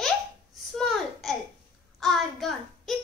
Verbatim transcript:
a small l. Argon.